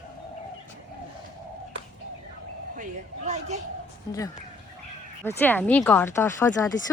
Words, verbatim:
जो अब चाहिँ हामी घरतर्फ जाँदैछौँ।